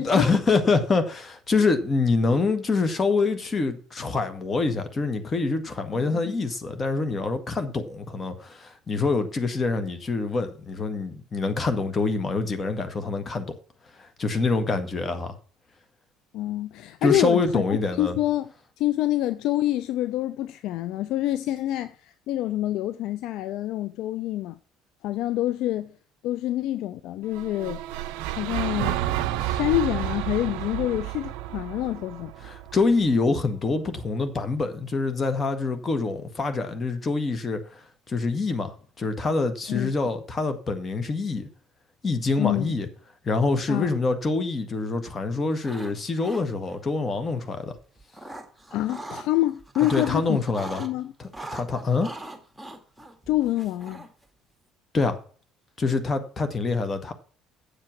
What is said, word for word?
就是你能就是稍微去揣摩一下，就是你可以去揣摩一下它的意思，但是说你要说看懂，可能你说有这个世界上你去问，你说你你能看懂《周易》吗？有几个人敢说他能看懂？就是那种感觉哈，嗯，而就是且我还稍微懂一点的，听说，听说那个周易是不是都是不全的？说是现在那种什么流传下来的那种周易嘛，好像都是都是那种的，就是好像删减了，还是已经就是失传了，说是。周易有很多不同的版本，就是在它就是各种发展，就是周易是就是易嘛，就是它的其实嗯叫它的本名是易，易经嘛嗯易，然后是为什么啊叫周易，就是说传说是西周的时候周文王弄出来的，啊，他吗？不啊，对他是他很弄出来的，吗？他他他嗯，周文王啊。对啊，就是他他挺厉害的，他